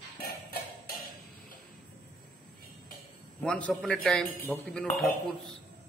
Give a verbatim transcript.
Once upon a time, Bhakti Vinod Thakur